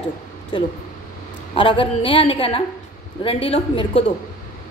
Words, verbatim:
चलो, और अगर नहीं आने का ना रंडी लो मेरे को दो।